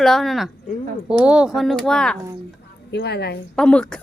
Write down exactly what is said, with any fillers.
แล้วนั่นน่ะโอ้เขานึกว่าคิดว่าอะไรปลาหมึก